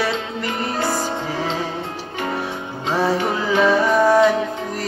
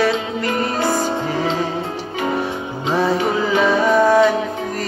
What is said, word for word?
Let me spend my whole life with